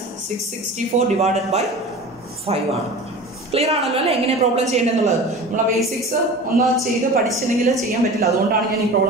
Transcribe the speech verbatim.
six sixty-four divided by five ആണ്. Clear ആണല്ലോ അല്ലേ എങ്ങനെ പ്രോബ്ലം ചെയ്യേണ്ടതെന്നുള്ളത്? നമ്മളെ ബേസിക്സ് ഒന്ന് ചെയ്ത് പഠിച്ചില്ലെങ്കിൽ ചെയ്യാൻ പറ്റില്ല. അതുകൊണ്ടാണ് ഞാൻ ഈ പ്രോബ്ലം